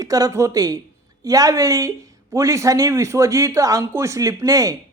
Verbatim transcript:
करत होते। यावेळी पोलिसांनी विश्वजित अंकुश लिपणे